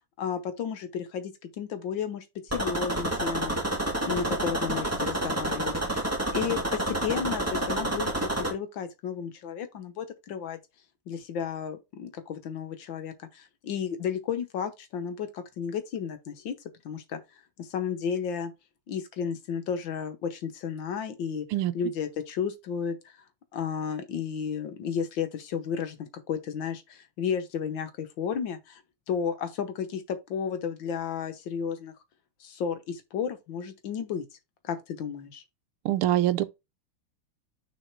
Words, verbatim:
а потом уже переходить к каким-то более, может быть, серьезным темам, на которые вы можете разговаривать. И постепенно, то есть она будет как-то привыкать к новому человеку, она будет открывать для себя м, какого-то нового человека. И далеко не факт, что она будет как-то негативно относиться, потому что на самом деле искренность, она тоже очень ценна, и Понятно. люди это чувствуют. А, И если это все выражено в какой-то, знаешь, вежливой, мягкой форме, то особо каких-то поводов для серьезных ссор и споров может и не быть. Как ты думаешь? Да, я думаю.